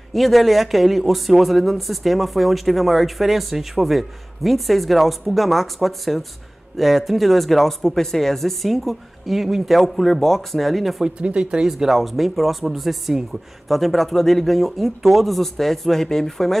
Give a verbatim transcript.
E o D L E, que é ele ocioso ali dentro do sistema, foi onde teve a maior diferença. Se a gente for ver, vinte e seis graus para o Gamax quatrocentos, é, trinta e dois graus para o P C I Z cinco e o Intel Cooler Box, né, ali, né, foi trinta e três graus, bem próximo do Z cinco. Então a temperatura dele ganhou em todos os testes, o R P M foi mais